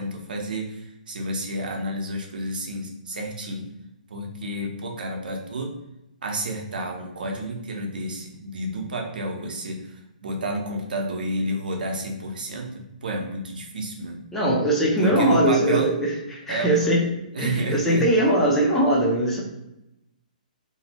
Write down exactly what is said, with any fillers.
tentou fazer, se você analisou as coisas assim certinho. Porque, pô, cara, pra tu acertar um código inteiro desse, de, do papel, você botar no computador e ele rodar cem por cento, pô, é muito difícil, mano. Não, eu sei que o meu Porque não no roda. Eu, papel, eu é, sei, eu sei que tem erro lá, eu sei que não roda, mas